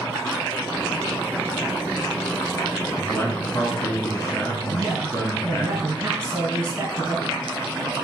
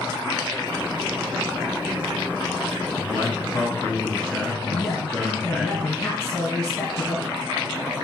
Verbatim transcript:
like coffee, uh, yeah, yeah, that's so respectable.